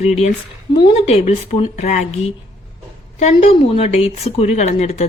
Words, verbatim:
ingredients മൂന്ന് table spoon ragi, രണ്ടോ മൂന്നോ ഡേറ്റ്സ് കുരു കളഞ്ഞെടുത്തത്,